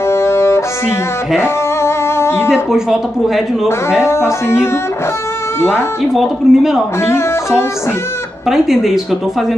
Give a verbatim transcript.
Si, Ré, e depois volta pro Ré de novo, Ré, Fá sustenido, Lá, e volta pro Mi menor, Mi, Sol, Si. Para entender isso que eu estou fazendo